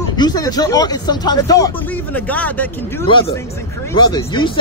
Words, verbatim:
You said that your art is sometimes dark. If you believe in a God that can do brother, these things and create brother, these you things.